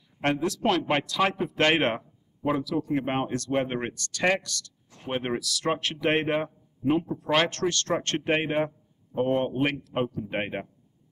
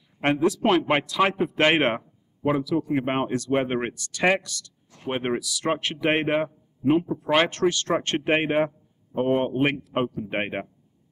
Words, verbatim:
And at this point, by type of data, what I'm talking about is whether it's text, whether it's structured data, non-proprietary structured data, or linked open data.